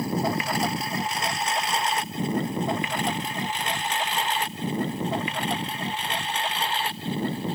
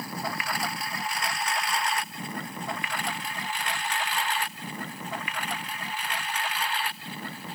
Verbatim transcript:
(no speech)